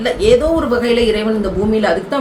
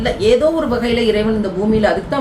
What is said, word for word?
இல்லை ஏதோ ஒரு வகையில் இறைவன் இந்த பூமியில் அதுக்கு தான்